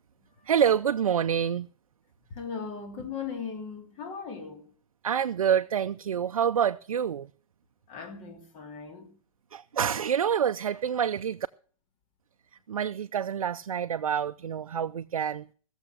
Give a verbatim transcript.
Hello, good morning. Hello, good morning. How are you? I'm good, thank you. How about you? I'm doing fine. You know, I was helping my little cou- my little cousin last night about, you know, how we can